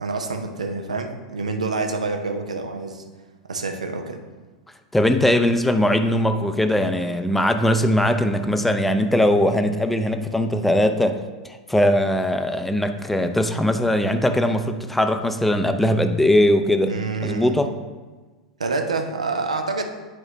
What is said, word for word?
انا اصلا كنت فاهم اليومين دول عايز اغير جو كده وعايز اسافر او كده. طب انت ايه بالنسبه لمواعيد نومك وكده؟ يعني الميعاد مناسب معاك انك مثلا، يعني انت لو هنتقابل هناك في طنطا ثلاثة، فانك تصحى مثلا، يعني انت كده المفروض تتحرك مثلا قبلها بقد ايه وكده؟ امم مظبوطه. ثلاثة اعتقد